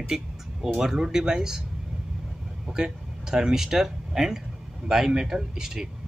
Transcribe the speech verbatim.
overload device, okay, thermistor and bimetal strip.